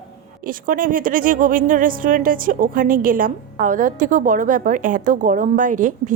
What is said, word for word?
ইস্কনের ভেতরে যে গোবিন্দ রেস্টুরেন্ট আছে ওখানে গেলাম। খাওয়া দাওয়ার থেকেও বড় ব্যাপার এত গরম বাইরে